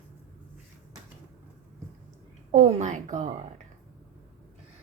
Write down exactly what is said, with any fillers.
Oh my god.